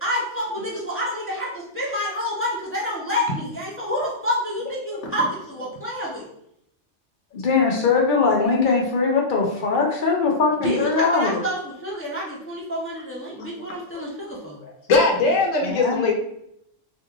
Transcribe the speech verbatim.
I fuck with niggas where I don't even have to spend my own money because they don't let me, gang. So who the fuck do you think you talking to or playing with? Damn, Sugar, like Link ain't free. What the fuck? Sugar fucking Sugar. I stole some Sugar and I get twenty-four hundred in Link. Bitch, what I'm stealing Sugar for? God damn, let me get some Link.